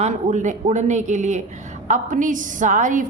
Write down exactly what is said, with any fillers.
उड़ने उड़ने के लिए अपनी सारी